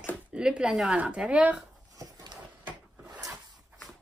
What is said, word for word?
le planeur à l'intérieur.